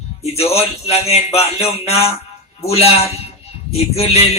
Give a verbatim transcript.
Ituol langit baklong na bulan ikulil